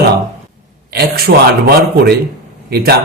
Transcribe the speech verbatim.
একশো আট বার করে এটা